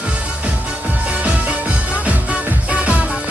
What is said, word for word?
(no speech)